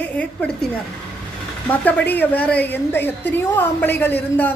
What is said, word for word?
ஏற்படுத்தினார். மற்றபடி வேறு எந்த எத்தனையோ ஆம்பளைகள் இருந்தாங்க.